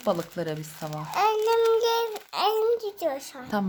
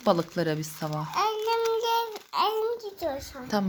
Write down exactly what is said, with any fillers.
balıklara biz sabah. Elim, elim tutuyorsun. Tamam.